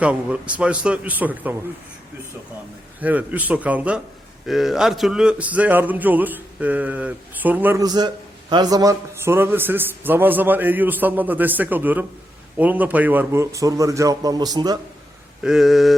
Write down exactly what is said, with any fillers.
mı? İsmail Usta üst sokakta mı? Üç, üst sokağında. Evet, üst sokağında. E, her türlü size yardımcı olur. E, sorularınızı her zaman sorabilirsiniz. Zaman zaman Engin Usta'mdan da destek alıyorum. Onun da payı var bu soruların cevaplanmasında. E,